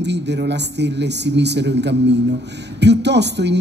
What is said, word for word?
videro la stella e si misero in cammino. Piuttosto in